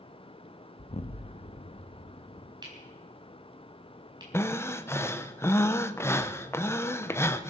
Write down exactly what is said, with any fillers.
(no speech)